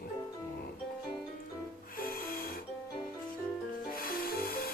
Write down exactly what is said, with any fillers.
(no speech)